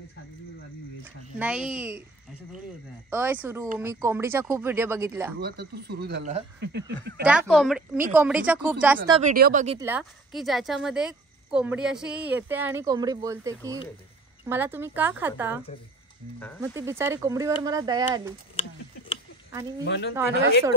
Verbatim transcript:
नाही असं थोडी होत आहे. अय सुरू मी कोंबडीचा खूप व्हिडिओ बघितला. तू सुरू झाला त्या कोंबडी मी कोंबडीचा खूप जास्त व्हिडिओ बघितला की ज्याच्यामध्ये कोंबडी अशी येते आणि कोंबडी बोलते की मला तुम्ही का खाता. मग ती बिचारी कोंबडीवर मला दया आली आणि मी नॉनव्हेज सोडलं.